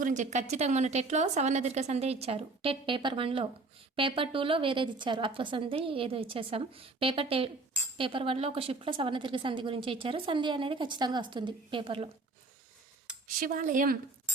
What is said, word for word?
గురించి ఖచ్చితంగా మన టెట్లో సవర్ణ దీర్ఘ సంధి ఇచ్చారు. టెట్ పేపర్ వన్లో, పేపర్ టూలో వేరేది ఇచ్చారు, అత్వ సంధి ఏదో ఇచ్చేసాం. పేపర్ టే పేపర్ వన్లో ఒక షిఫ్ట్లో సవర్ణ దీర్ఘ సంధి గురించి ఇచ్చారు. సంధి అనేది ఖచ్చితంగా వస్తుంది పేపర్లో. శివాలయం